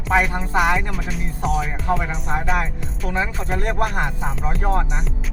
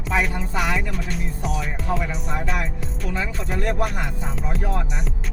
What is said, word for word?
ไปทางซ้ายเนี่ยมันจะมีซอยเข้าไปทางซ้ายได้ตรงนั้นเขาจะเรียกว่าหาดสามร้อยยอดนะ